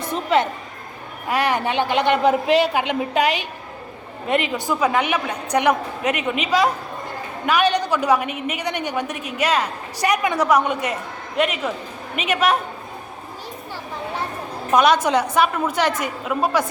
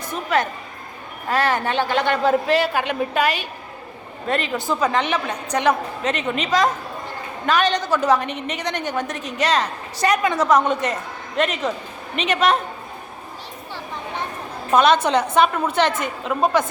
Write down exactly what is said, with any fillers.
Super. ஆ நல்லா கலக்கல பருப்பு கடலை மிட்டாய். வெரி குட், சூப்பர், நல்ல பிள்ளை செல்லம், வெரி குட். நீப்பா நாளையிலேருந்து கொண்டு வாங்க. நீங்கள் இன்றைக்கி தானே இங்கே வந்திருக்கீங்க, ஷேர் பண்ணுங்கப்பா உங்களுக்கு. Very good. நீங்கள்ப்பா பலாச்சொலை சாப்பிட்டு முடிச்சாச்சு, ரொம்ப பசி.